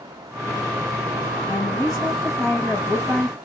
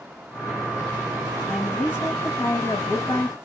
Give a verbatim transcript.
And we saw the high in a book and